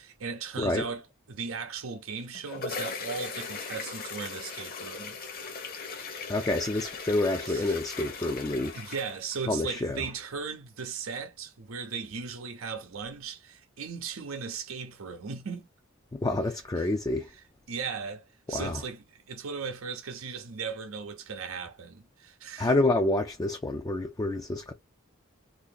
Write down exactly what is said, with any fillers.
And it turns right. out the actual game show was that all of the contestants were in the escape room. Okay, so this they were actually in an escape room in the yeah. So it's the like show. They turned the set where they usually have lunch into an escape room. Wow, that's crazy. Yeah. Wow. So it's like it's one of my first because you just never know what's gonna happen. How do I watch this one? Where where does this come?